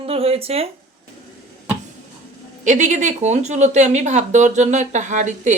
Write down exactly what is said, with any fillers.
সুন্দর হয়েছে। এদিকে দেখুন চুলোতে আমি ভাপ দেওয়ার জন্য একটা হাঁড়িতে